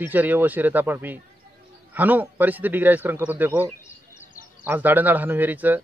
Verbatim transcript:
teacher ये वशी रेता पण भी हानु परिस्थिती डिग्राइज करन कतो देखो आज दाडे नाड हानु हेरीच